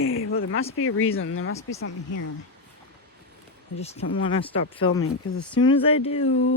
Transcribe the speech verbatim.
Well, there must be a reason. There must be something here. I just don't want to stop filming because as soon as I do...